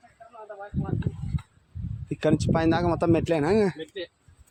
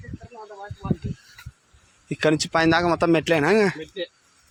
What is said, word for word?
ఇక్కడ నుంచి పైన దాకా మొత్తం మెట్లేనా?